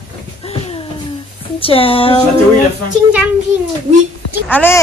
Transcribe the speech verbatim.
Xin chào. Trinh Trang Trinh. Oui. Allez.